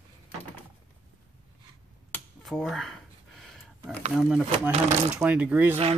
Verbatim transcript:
four. All right, now I'm going to put my one hundred twenty degrees on